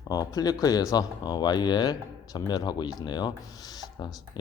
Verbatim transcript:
어, 플리크에 의해서 어, 와이유엘 전멸을 하고 있네요. 자,